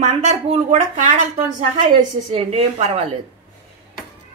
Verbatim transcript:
మందార పూలు కూడా కాడలతో సహా వేసేసేయండి, ఏం పర్వాలేదు.